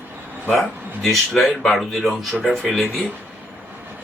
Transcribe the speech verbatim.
বা দেশলাইয়ের বারুদের অংশটা ফেলে দিয়ে